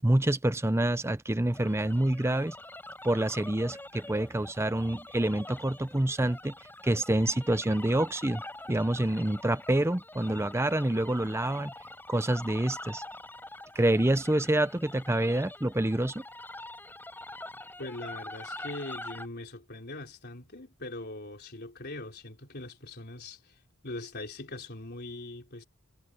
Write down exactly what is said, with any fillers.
Muchas personas adquieren enfermedades muy graves por las heridas que puede causar un elemento cortopunzante que esté en situación de óxido, digamos en, en un trapero, cuando lo agarran y luego lo lavan, cosas de estas. ¿Creerías tú ese dato que te acabé de dar, lo peligroso? Pues la verdad es que yo- me sorprende bastante, pero sí lo creo. Siento que las personas, las estadísticas son muy, pues,